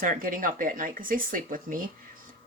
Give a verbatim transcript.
aren't getting up at night because they sleep with me.